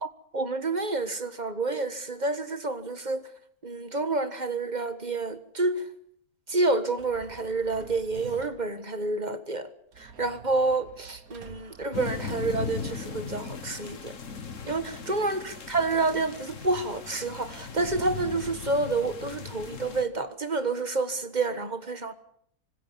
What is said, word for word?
我们这边也是，法国也是，但是这种就是，嗯，中国人开的日料店，就是既有中国人开的日料店，也有日本人开的日料店。然后，嗯，日本人开的日料店确实会比较好吃一点，因为中国人开的日料店不是不好吃哈，但是他们就是所有的都是同一个味道，基本都是寿司店，然后配上